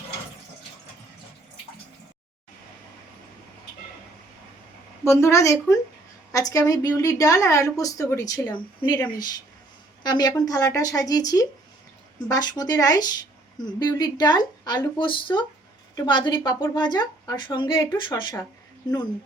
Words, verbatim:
বন্ধুরা দেখুন, আজকে আমি বিউলির ডাল আর আলু পোস্ত করেছিলাম নিরামিষ। আমি এখন থালাটা সাজিয়েছি বাসমতি রাইস, বিউলির ডাল, আলু পোস্ত, একটু মাদুরি পাঁপড় ভাজা আর সঙ্গে একটু শসা, নুন।